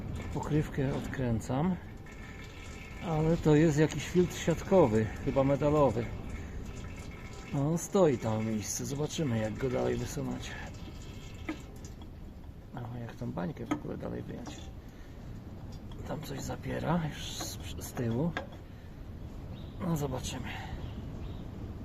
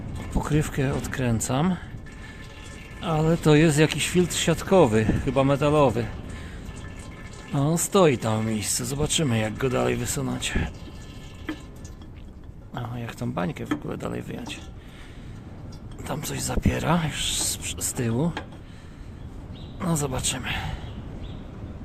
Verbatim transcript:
Pokrywkę odkręcam, ale to jest jakiś filtr siatkowy, chyba metalowy. A on stoi tam w miejscu, zobaczymy jak go dalej wysunąć. A jak tą bańkę w ogóle dalej wyjąć. Tam coś zapiera już z, z tyłu. No zobaczymy.